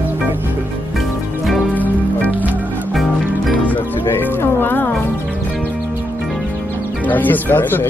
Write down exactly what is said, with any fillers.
As of today. Oh wow. That's, a, that's a